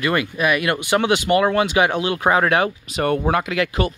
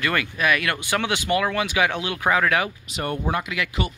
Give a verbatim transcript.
doing. Uh, you know, some of the smaller ones got a little crowded out, so we're not going to get